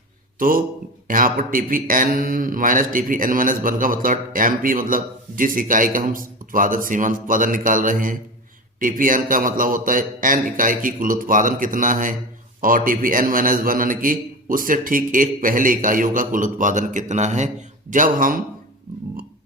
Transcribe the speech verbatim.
तो यहाँ पर T P N minus T P N minus one का मतलब एम पी मतलब जिस इकाई का हम उत्पादन सीमांत उत्पादन निकाल रहे हैं, टी पी एन का मतलब होता है एन इकाई की कुल उत्पादन कितना है, और T P N minus one यानी कि उससे ठीक एक पहले इकाइयों का कुल उत्पादन कितना है। जब हम